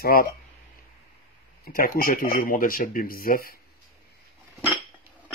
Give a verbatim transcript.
صغار. نتا كلشي توجور موديل شابين بزاف.